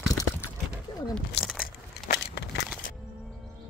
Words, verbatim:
Got him.